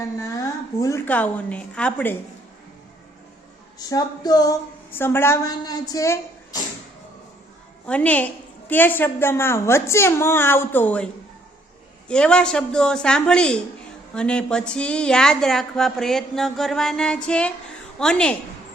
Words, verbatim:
ભૂલકાઓને આપણે શબ્દો સંભળાવવાના છે અને તે શબ્દમાં વચ્ચે મ આવતો હોય એવા શબ્દો સાંભળી અને પછી યાદ રાખવા પ્રયત્ન કરવાના છે અને